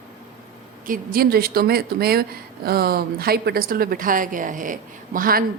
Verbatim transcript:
कि जिन रिश्तों में तुम्हें हाई पेडेस्टल में बिठाया गया है, महान